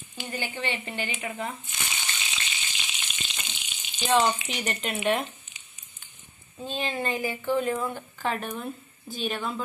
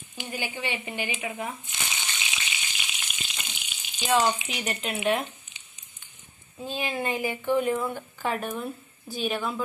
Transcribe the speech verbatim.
ഇനി ഇതിലേക്ക് വേപ്പിൻ്റെ ഇല ഇട്ട് കൊടുക്കാം. ഈ ഓഫ് ചെയ്തിട്ടുണ്ട്. ഇനി എണ്ണയിലേക്ക് ഉലുവയും കടുകും ജീരകം